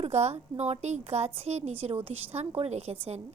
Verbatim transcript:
দুর্গা নটি গাছে নিজের অধিষ্ঠান করে রেখেছেন।